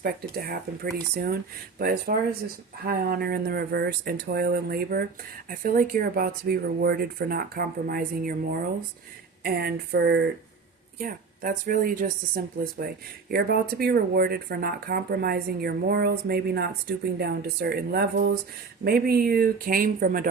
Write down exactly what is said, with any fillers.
expect it to happen pretty soon. But as far as this high honor in the reverse and toil and labor, I feel like you're about to be rewarded for not compromising your morals, and for, yeah, that's really just the simplest way. You're about to be rewarded for not compromising your morals, maybe not stooping down to certain levels. Maybe you came from a dark